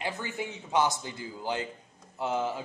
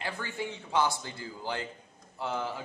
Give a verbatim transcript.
everything you could possibly do. Like, uh,